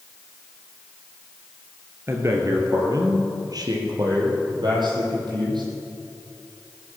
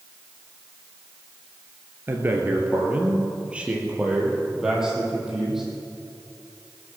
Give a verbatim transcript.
"I beg your pardon?" she inquired, vastly confused.